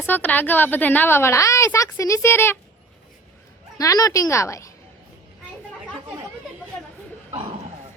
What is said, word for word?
છોકરા અગાઉ આ બધા નાવા વાળા આ સાક્ષી નીચે રે નાનો ટીંગાવાય